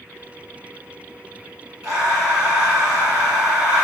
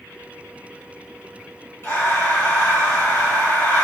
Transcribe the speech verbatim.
(no speech)